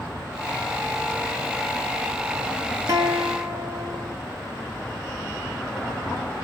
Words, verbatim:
(no speech)